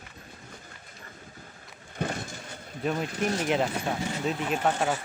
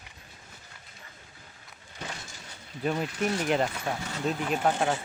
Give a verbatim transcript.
জমির তিন দিকে রাস্তা, দুই দিকে পাকা রাস্তা।